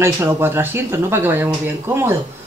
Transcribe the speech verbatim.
Hay solo cuatro asientos, ¿no? Para que vayamos bien cómodos.